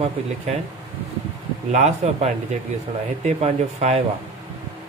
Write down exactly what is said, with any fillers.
कुछ लिखा है लास्ट में पाण डिजिट ॾिसणो आहे हिते पंहिंजो फाइव आहे